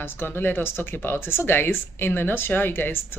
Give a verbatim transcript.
has gone. Let us talk about it. So guys, in a nutshell, you guys to